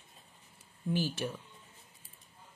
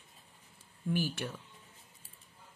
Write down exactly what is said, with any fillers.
meter.